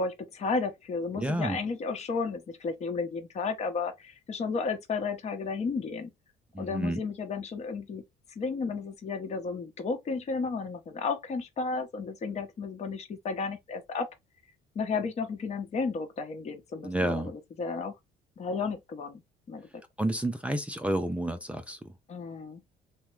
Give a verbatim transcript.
boah, ich bezahle dafür, so muss ich ja Ja. eigentlich auch schon ist nicht vielleicht nicht unbedingt jeden Tag, aber ja schon so alle zwei, drei Tage dahin gehen. Und dann muss ich Mhm. mich ja dann schon irgendwie zwingen und dann ist es ja wieder so 'n Druck, den ich wieder mache und dann macht das auch keinen Spaß und deswegen dachte ich mir so: „Boah, ne, ich schließe da gar nichts erst ab.“ Nachher habe ich noch 'n finanziellen Druck, da hingehen zu müssen. Also, Ja. das ist ja dann auch da habe ich auch nichts gewonnen im Endeffekt. Und es sind dreißig Euro im Monat, sagst du? Mhm.